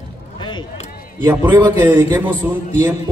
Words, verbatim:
Y aprueba que dediquemos un tiempo